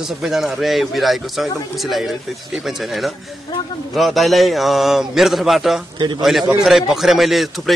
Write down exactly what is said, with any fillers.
सबैजनाहरु यहाँ उभिरहेको छ एकदम खुसी लागिरहेको केही पनि छैन हैन र दाइलाई मेरो तर्फबाट अहिले भर्खरै भर्खरै मैले थुप्रै